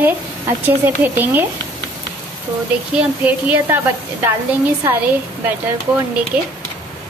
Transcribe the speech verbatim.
है, अच्छे से फेंटेंगे। तो देखिए हम फेंट लिया था, अब डाल देंगे सारे बैटर को अंडे के।